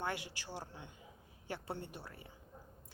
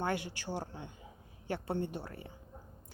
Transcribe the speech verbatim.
майже чорною, як помідори є.